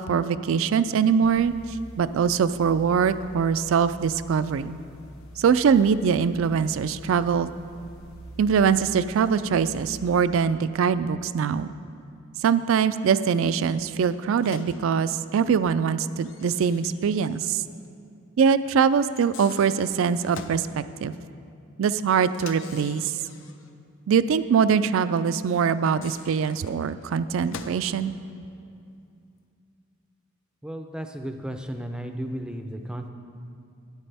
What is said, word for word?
for vacations anymore, but also for work or self-discovery. Social media influencers travel influences their travel choices more than the guidebooks now. Sometimes destinations feel crowded because everyone wants to, the same experience. Yet travel still offers a sense of perspective that's hard to replace. Do you think modern travel is more about experience or content creation? Well, that's a good question, and I do believe the content